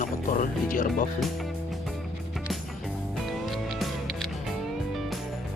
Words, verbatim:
kotor di jar buff.